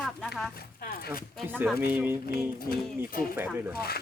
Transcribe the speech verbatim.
นะคะเป็นน้ำหมักมีมีมีมีมีคู่แฝดด้วยเหรอ